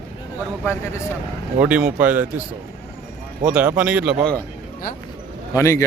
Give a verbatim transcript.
ఒకటి ముప్పై ఐదు అయితే ఇస్తావు. పోతాయా పనికి ఇట్లా బాగా పనికి?